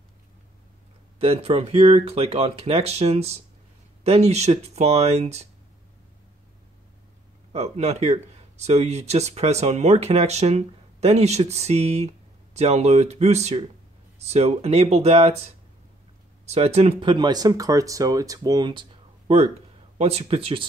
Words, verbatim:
Then from here, click on connections. Then you should find, oh, not here. So you just press on more connection. Then you should see download booster. So enable that. So I didn't put my SIM card, so it won't work. Once you put your